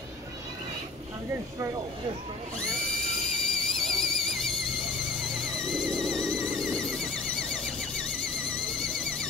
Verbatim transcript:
I'm getting straight up, I'm getting straight up on here.